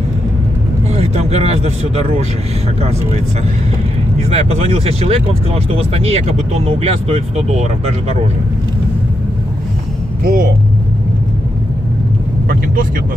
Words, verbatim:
Ой, там гораздо все дороже, оказывается. Не знаю, позвонил сейчас человек, он сказал, что в Астане якобы тонна угля стоит сто долларов, даже дороже. По по-кентовски вот